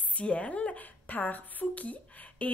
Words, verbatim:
Ciel par Fouki et